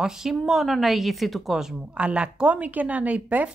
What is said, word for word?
όχι μόνο να ηγηθεί του κόσμου, αλλά ακόμη και να είναι υπεύθυνος